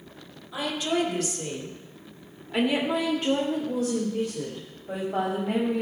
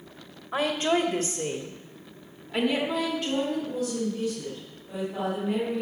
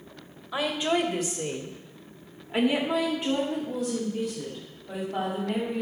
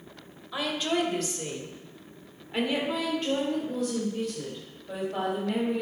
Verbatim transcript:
I enjoyed this scene, and yet my enjoyment was embittered both by the memory